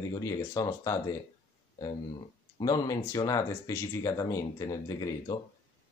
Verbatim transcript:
categorie che sono state ehm, non menzionate specificatamente nel decreto